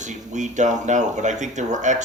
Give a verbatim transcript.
We don't know, but I think there were extra